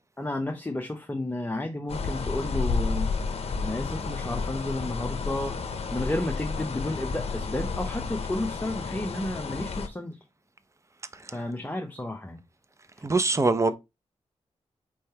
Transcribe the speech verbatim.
أنا عن نفسي باشوف إن عادي ممكن تقول له أنا آسف مش هاعرف أنزل النهارده، من غير ما تكدب بدون إبداء أسباب، أو حتى تقول له السبب الحقيقي إن أنا ما ليش نفسي أنزل. فمش عارف بصراحة يعني. بص هو الموضوع